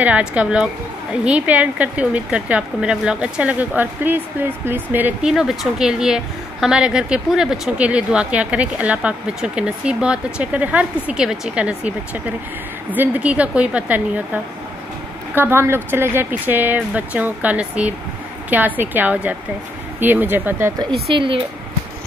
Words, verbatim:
आज का ब्लॉग यहीं पे एंड करती हूँ। उम्मीद करती हूँ आपको मेरा ब्लॉग अच्छा लगेगा और प्लीज़ प्लीज़ प्लीज़ मेरे तीनों बच्चों के लिए, हमारे घर के पूरे बच्चों के लिए दुआ किया करें कि अल्लाह पाक बच्चों के नसीब बहुत अच्छे करे। हर किसी के बच्चे का नसीब अच्छा करे। ज़िंदगी का कोई पता नहीं होता, कब हम लोग चले जाए पीछे बच्चों का नसीब क्या से क्या हो जाता है, ये मुझे पता है। तो इसीलिए